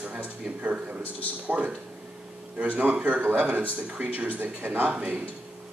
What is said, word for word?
There has to be empirical evidence to support it. There is no empirical evidence that creatures that cannot mate